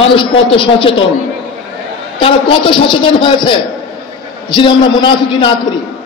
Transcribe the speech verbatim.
মানুষ কত সচেতন, তারা কত সচেতন হয়েছে যদি আমরা মুনাফিকি না করি।